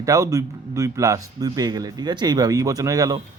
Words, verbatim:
এটাও দুই দুই প্লাস দুই পেয়ে গেলে, ঠিক আছে। এইভাবে ই বচন হয়ে গেল।